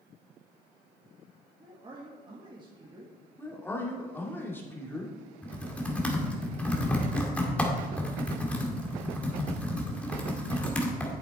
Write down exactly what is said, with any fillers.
Where are you amazed, Peter? Where are you amazed, Peter?